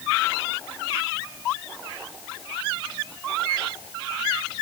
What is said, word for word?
(no speech)